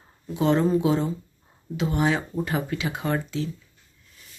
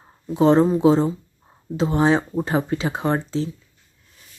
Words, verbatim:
গরম গরম ধোঁয়া উঠা পিঠা খাওয়ার দিন।